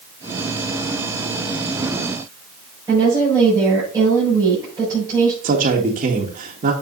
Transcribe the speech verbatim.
And as I lay there, ill and weak, the temptation such I became, not